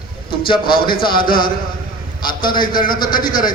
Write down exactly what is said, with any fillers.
तुमच्या भावनेचा आधार आता नाही करणार तर कधी करायचं?